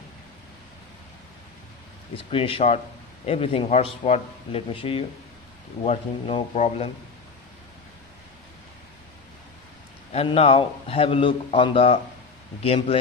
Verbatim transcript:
screenshot, everything. Hotspot, let me show you, working, no problem. And now have a look on the gameplay.